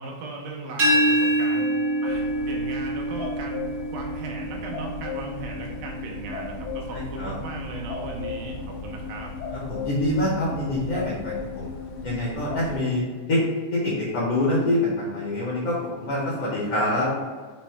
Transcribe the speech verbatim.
แล้วก็เรื่องราวเกี่ยวกับการเปลี่ยนงานแล้วก็การวางแผนแล้วกันเนาะการวางแผนและการเปลี่ยนงานนะครับก็ขอบคุณมากๆเลยเนาะวันนี้ขอบคุณนะครับครับผมยินดีมากครับยินดีที่ได้แบ่งปันครับผมยังไงก็น่าจะมีเทคนิคในความรู้นะที่แบ่งปันมาอย่างนี้วันนี้ก็ขอบคุณมากและสวัสดีครับ